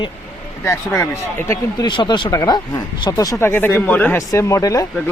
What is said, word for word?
এটা একশো টাকা বেশি, এটা কিন্তু সতেরোশো টাকা না? সতেরোশো টাকা, এটা কিন্তু হ্যাঁ সেম মডেলে